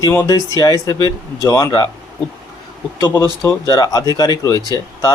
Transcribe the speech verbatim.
ইতিমধ্যে সিআইএসএফের জওয়ানরা উচ্চপদস্থ যারা আধিকারিক রয়েছে তার